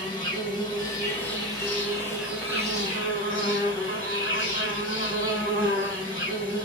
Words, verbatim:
(no speech)